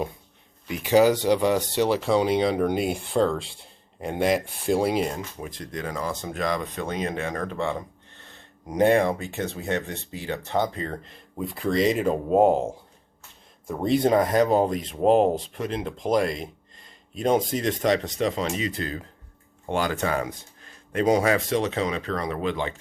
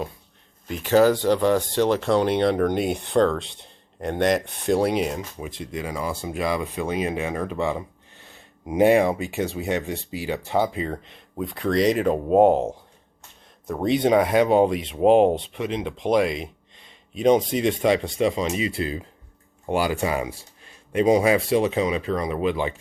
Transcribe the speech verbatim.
because of us siliconing underneath first and that filling in, which it did an awesome job of filling in down there at the bottom, now because we have this bead up top here, we've created a wall. The reason I have all these walls put into play, you don't see this type of stuff on YouTube a lot of times. They won't have silicone up here on their wood like